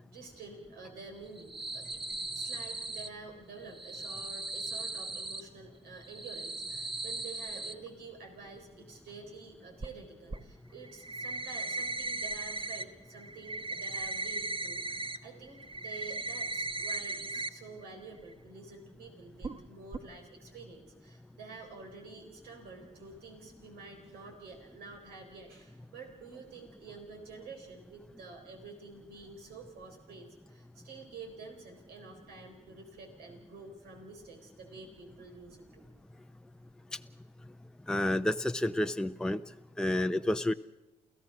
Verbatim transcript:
distant uh, their meaning. Uh, it's like they have developed a short, a sort of emotional uh, endurance. When they have, when they give advice, it's rarely uh, theoretical. It's sometimes something they have felt, something they have lived through. I think they that's why it's so valuable to listen to people with more life experience. They have already stumbled through things we might not yet not have yet. But do you think younger generation, with the everything being so fast paced, still gave themselves enough time to reflect and grow from mistakes the way people used to? Uh, that's such an interesting point, and it was really